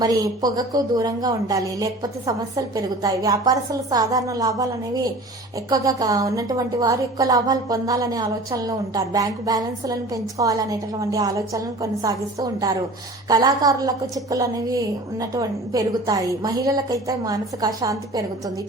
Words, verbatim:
మరి పొగకు దూరంగా ఉండాలి, లేకపోతే సమస్యలు పెరుగుతాయి. వ్యాపారస్తులు సాధారణ లాభాలు అనేవి ఎక్కువగా ఉన్నటువంటి వారు ఎక్కువ లాభాలు పొందాలనే ఆలోచనలో ఉంటారు. బ్యాంకు బ్యాలెన్స్లను పెంచుకోవాలనేటటువంటి ఆలోచనలను కొనసాగిస్తూ ఉంటారు. కళాకారులకు చిక్కులు అనేవి ఉన్నటువంటి పెరుగుతాయి. మహిళలకైతే మానసిక శాంతి పెరుగుతుంది.